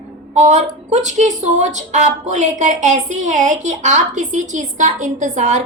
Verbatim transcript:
और कुछ की सोच आपको लेकर ऐसी है कि आप किसी चीज़ का इंतज़ार